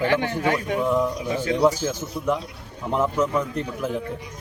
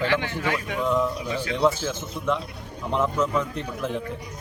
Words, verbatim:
पहिल्यापासून जवळ रहिवासी असून सुद्धा आम्हाला परप्रांतीय म्हटलं जाते.